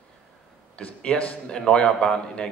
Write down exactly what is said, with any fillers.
des ersten erneuerbaren Energien